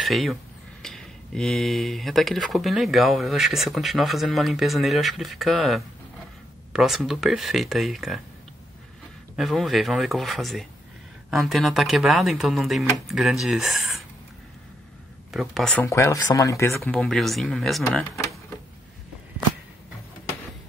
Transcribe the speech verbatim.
feio. E até que ele ficou bem legal. Eu acho que se eu continuar fazendo uma limpeza nele, eu acho que ele fica próximo do perfeito aí, cara. Mas vamos ver, vamos ver o que eu vou fazer. A antena tá quebrada, então não dei muito grandes preocupação com ela. Fiz só uma limpeza com um bombrilzinho mesmo, né?